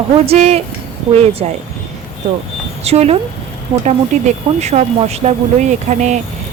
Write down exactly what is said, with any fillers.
সহজে হয়ে যায়। তো চলুন, মোটামুটি দেখুন সব মশলাগুলোই এখানে